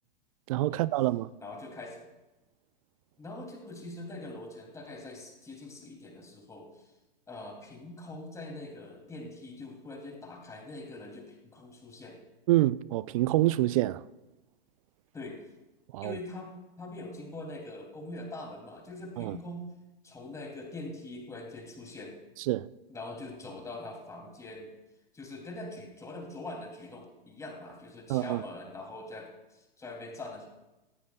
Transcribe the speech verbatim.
然后看到了吗？然后就开始，然后就其实那个楼层大概在十接近十一点的时候，呃，凭空在那个电梯就忽然间打开，那个人就凭空出现。嗯，我凭空出现了。对，因为哇哦，他他没有经过那个公寓的大门嘛，就是凭嗯，空从那个电梯忽然间出现，是，然后就走到他房间，就是跟那举昨天昨晚的举动一样嘛，就是嗯嗯，敲门，然后在在那边站了